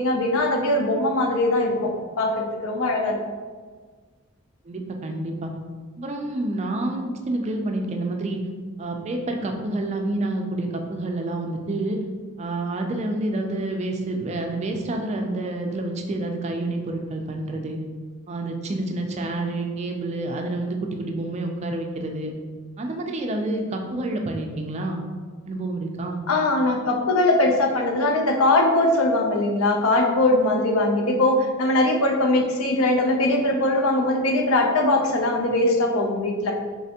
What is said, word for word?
அப்படின்னா அது அப்படியே ஒரு பொம்மை மாதிரியே தான் இருக்கும். பார்க்கறதுக்கு ரொம்ப அழகா இருக்கும். கண்டிப்பா, கண்டிப்பா. அப்புறம் நான் வந்து சின்ன பிள்ளைல பண்ணியிருக்கேன். இந்த மாதிரி அ பேப்பர் கப்புகள்லாம் வீணாகக்கூடிய கப்புகள் எல்லாம் வந்துட்டு, அ அதில வந்து ஏதாவது வேஸ்ட் அது வேஸ்ட் ஆகுற அந்த இதில வச்சுட்டு ஏதாவது கைவினை பொருட்கள் பண்றது. அந்த சின்ன சின்ன சேரு, டேபிளு அதில வந்து குட்டி குட்டி பொம்மைய உட்கார வைக்கிறது. அந்த மாதிரி ஏதாவது கப்புகள்ல பண்ணியிருக்கீங்களா? அனுபவம் இருக்கா? ஆ நான் கப்புகள பெருசா பண்ணதில்ல. ஆனா இந்த கார்ட்போர்ட் சொல்லுவாங்க இல்லைங்களா? கார்ட்போர்ட் மாதிரி வாங்கிட்டு, இப்போ நம்ம நெறைய பொருள் இப்போ மிக்ஸி, கிரைண்டர் அந்த மாரி பெரிய பெரிய பொருள் வாங்கும்போது பெரிய பெரிய அட்ட பாக்ஸ் எல்லாம் வந்து வேஸ்ட்டா போகும் வீட்ல.